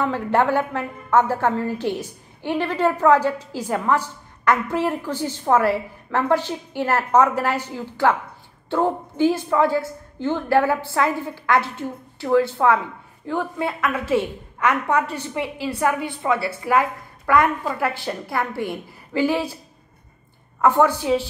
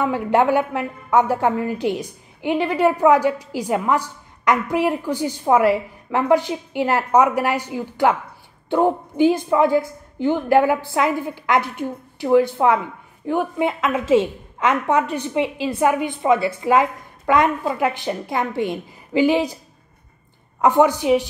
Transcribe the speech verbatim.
economic development of the communities. Individual project is a must and prerequisite for a membership in an organized youth club. Through these projects, youth develop scientific attitude towards farming. Youth may undertake and participate in service projects like plant protection campaign, village afforestation,